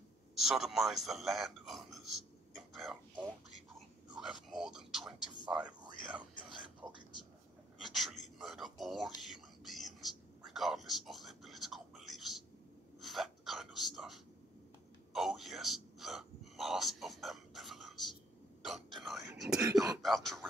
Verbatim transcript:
Sodomize the landowners, impale all people who have more than twenty-five real in their pockets. Literally murder all human beings, regardless of their political beliefs. That kind of stuff. Oh yes, the mask of ambivalence. Don't deny it. You're about to